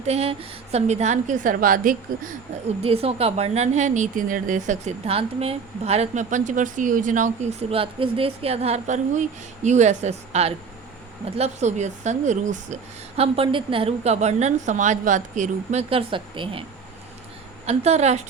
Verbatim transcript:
हैं। संविधान के सर्वाधिक उद्देश्यों का वर्णन है नीति निर्देशक सिद्धांत में। भारत में पंचवर्षीय योजनाओं की शुरुआत किस देश के आधार पर हुई? यूएसएसआर मतलब सोवियत संघ रूस। हम पंडित नेहरू का वर्णन समाजवाद के रूप में कर सकते हैं। अंतर्राष्ट्रीय